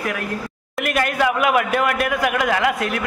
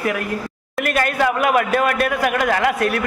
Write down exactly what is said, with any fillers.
रहिए. गाईज आपला birthday birthday तर सगळं झाला सेलिब्रेट.